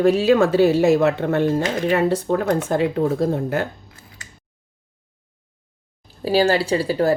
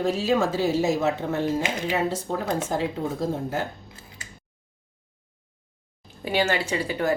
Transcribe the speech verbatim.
വലിയ മധുരമില്ല ഈ വാട്ടർമെലണിന്. ഒരു രണ്ട് സ്പൂൺ പഞ്ചസാര ഇട്ട് കൊടുക്കുന്നുണ്ട്. ഇനി ഒന്ന് അടിച്ചെടുത്തിട്ട് വരാം.